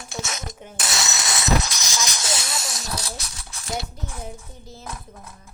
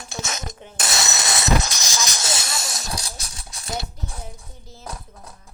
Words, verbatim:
சொல்லி கொடுக்குறேங்க. ஃபஸ்ட்டு என்ன பண்ணுங்க, ஜஸ்ட் இதை எடுத்துக்கிட்டேன்னு வச்சுக்கோங்க.